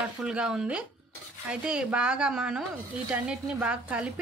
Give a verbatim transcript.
పవర్ఫుల్గా ఉంది. అయితే బాగా మనం వీటన్నిటిని బాగా కలిపి